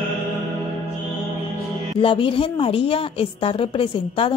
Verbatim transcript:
La Virgen María está representada